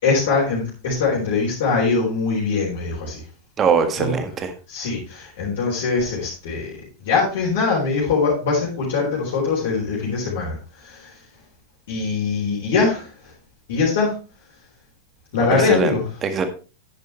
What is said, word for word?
esta, en- esta entrevista ha ido muy bien, me dijo así. Oh, excelente. Sí, entonces, este, ya, pues nada, me dijo, "Va- vas a escuchar de nosotros el, el fin de semana. Y, y ya, y ya está. La agarré, amigo. Excelente,